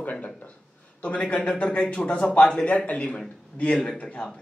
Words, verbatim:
conductor, तो मैंने conductor का एक छोटा सा पार्ट ले लिया एलिमेंट डीएल वेक्टर यहाँ पे,